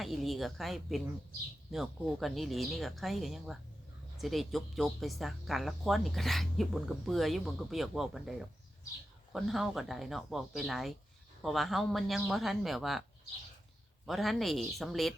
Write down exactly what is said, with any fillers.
อีหลีกับใครเป็นเนื้อคู่กันอีหลีนี่กับใครกันยังวะจะได้จบจบไปซะการละครนี่ก็ได้ญี่ปุ่นกับเบื่อญี่ปุ่นกับเบียกว่าบันไดหรอกคนเฮาก็ได้เนาะบอกไปหลายเพราะว่าเฮามันยังบ่ทันแบบว่าบ่ทันได้สำเร็จ